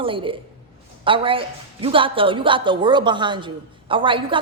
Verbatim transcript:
All right, you got the you got the world behind you. All right, you got